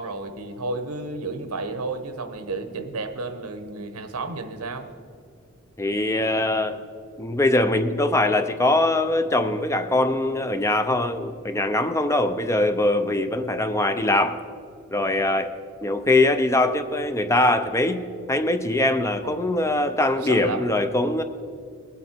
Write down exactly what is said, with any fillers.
rồi thì thôi cứ giữ như vậy thôi, chứ sau này để chỉnh đẹp lên rồi người hàng xóm nhìn thì sao? Thì uh, bây giờ mình đâu phải là chỉ có chồng với cả con ở nhà không, ở nhà ngắm không đâu, bây giờ vợ thì vẫn phải ra ngoài đi làm, rồi uh, nhiều khi uh, đi giao tiếp với người ta thì mấy thấy mấy chị em là cũng uh, trang điểm rồi cũng